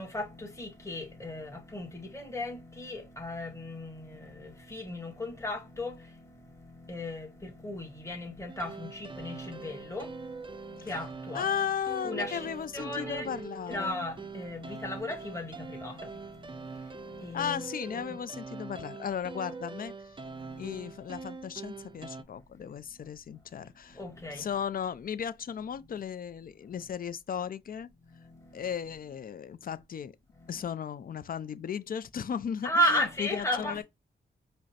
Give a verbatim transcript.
hanno fatto sì che eh, appunto i dipendenti ehm, firmino un contratto eh, per cui gli viene impiantato un chip nel cervello che attua ah, una scissione tra eh, vita lavorativa e vita privata. E... Ah sì, ne avevo sentito parlare. Allora guarda, a me e la fantascienza piace poco, devo essere sincera. Okay. Sono, mi piacciono molto le, le, le serie storiche, e infatti sono una fan di Bridgerton. Ah, sì, mi piacciono le